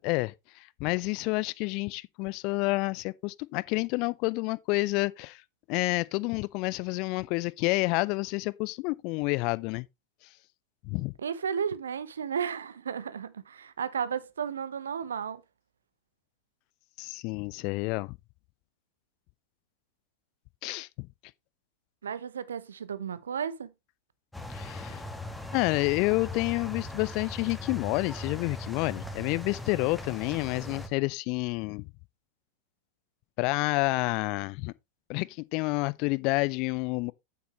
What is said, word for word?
É, mas isso eu acho que a gente começou a se acostumar. Querendo ou não, quando uma coisa. É, todo mundo começa a fazer uma coisa que é errada, você se acostuma com o errado, né? Infelizmente, né? Acaba se tornando normal. Sim, isso é real. Mas você tem assistido alguma coisa? Cara, eu tenho visto bastante Rick e Morty. Você já viu Rick e Morty? É meio besterol também, é mais uma série assim. Pra. Pra quem tem uma maturidade e um humor